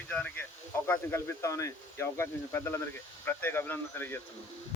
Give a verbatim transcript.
అవకాశం కల్పిస్తామని ఈ అవకాశం పెద్దలందరికీ ప్రత్యేక అభినందనలు తెలియజేస్తున్నాం.